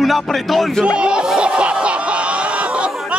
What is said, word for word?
¡Un apretón!